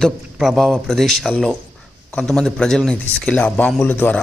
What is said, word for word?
యుద్ధ ప్రభావ ప్రదేశాల్లో కొంతమంది ప్రజల్ని తీసుకెళ్లి ఆ బాంబుల ద్వారా